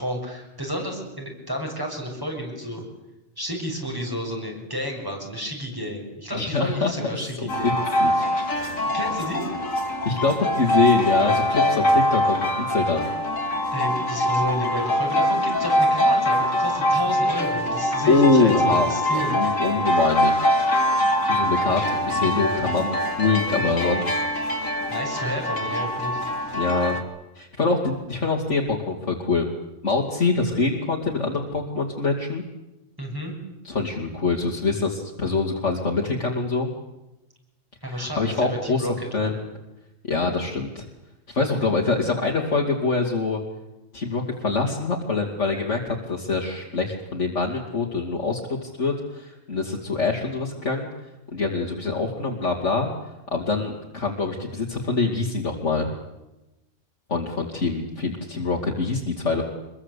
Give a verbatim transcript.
Und besonders, in, damals gab es so eine Folge mit so Schickis, wo die so, so eine Gang waren, so eine Schicki-Gang. Ich glaube, die waren nicht sogar Schicki. Kennst du die? Ich glaube, ich hab gesehen, ja, so Clips auf TikTok und auf Instagram. Hey, das war so eine geile Folge. Davon gibt es auch eine Karte, aber die kostet tausend Euro. Das ist sicherlich oh, ein Stil. Unnormal nicht. So eine Karte, ein bisschen so kann man ruhig, aber sonst. Nice to have, aber überhaupt nicht. Ja. Ich fand auch, ich fand auch das Näher-Pokémon voll cool. Mauzi, das reden konnte, mit anderen Pokémon zu matchen. Mhm. Das fand ich schon cool, so zu wissen, dass die Person so quasi vermitteln kann und so. Aber, schade, aber ich war auch großer Fan. Ja, das stimmt. Ich weiß auch, glaube ich, es gab eine Folge, wo er so Team Rocket verlassen hat, weil er, weil er gemerkt hat, dass er schlecht von denen behandelt wurde und nur ausgenutzt wird. Und dann ist er zu Ash und sowas gegangen. Und die haben den so ein bisschen aufgenommen, bla bla. Aber dann kam, glaube ich, die Besitzer von denen, wie hieß die nochmal? Von, von Team, Team Rocket, wie hießen die zwei Leute?